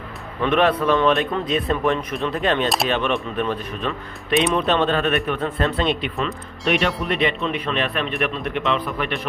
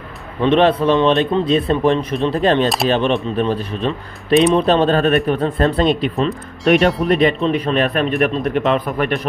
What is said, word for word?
বন্ধুরা আসসালামু আলাইকুম, জিএসএম পয়েন্ট সুজন থেকে আমি আছি আবার আপনাদের মাঝে সুজন। তো এই মুহূর্তে আমাদের হাতে দেখতে পাচ্ছেন স্যামসাং একটি ফোন। তো এটা ফুললি ডেড কন্ডিশনে আছে। আমি যদি আপনাদেরকে পাওয়ার সাপ্লাইটা